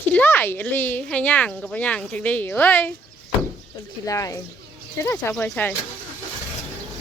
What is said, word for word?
ขี้ไล่อลีให้ย่างกับย่างจังดีเว้ยคนขี้ไล่ใช่ไหมชาวพลอยชัย